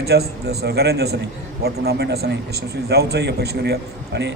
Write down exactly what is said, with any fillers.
त्यांच्या सहकार्यांचे असं नाही वा टुर्नामेंट असं नाही यशस्वी जाऊचं ही अपेक्षा करूया आणि